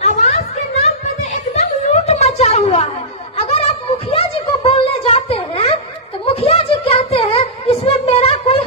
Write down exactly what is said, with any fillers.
आवास के नाम पे तो एकदम लूट मचा हुआ है। अगर आप मुखिया जी को बोलने जाते हैं तो मुखिया जी कहते हैं इसमें मेरा कोई